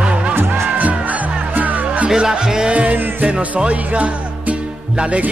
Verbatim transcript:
Que la gente nos oiga la alegría.